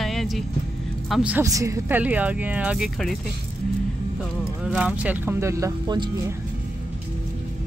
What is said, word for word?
आए हैं जी, हम सबसे पहले आ गए हैं, आगे खड़े थे तो आराम से अल्हम्दुलिल्लाह पहुंच गए हैं।